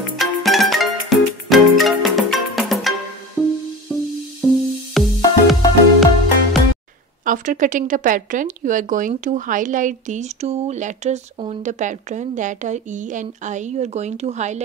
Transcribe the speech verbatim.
After cutting the pattern, you are going to highlight these two letters on the pattern, that are E and I. You are going to highlight